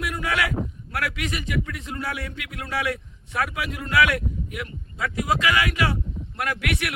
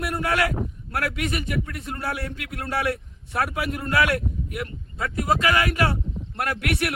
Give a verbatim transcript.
ఉండాలి, మన బీసీలు జెడ్పీటీసీలు ఉండాలి, ఎంపీపీలు ఉండాలి, సర్పంచులు ఉండాలి. ప్రతి ఒక్క దాంట్లో మన బీసీలు